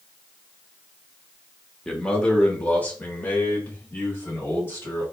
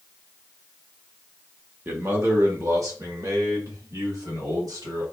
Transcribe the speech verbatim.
Yet mother and blossoming maid, youth and old stir up